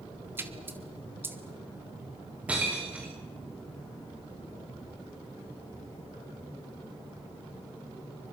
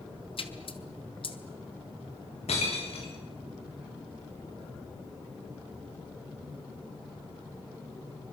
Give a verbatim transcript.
(no speech)